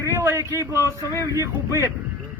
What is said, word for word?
Крила, який благословив їх убити.